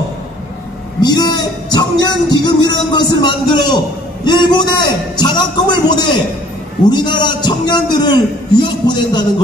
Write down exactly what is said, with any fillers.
미래 청년 기금이라는 것을 만들어 일본에 장학금을 보내 우리나라 청년들을 유학 보낸다는 것.